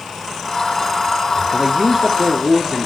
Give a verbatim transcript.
If I use the four words in